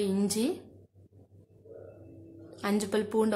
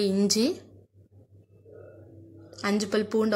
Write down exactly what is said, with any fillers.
இஞ்சி, அஞ்சு பல் பூண்டு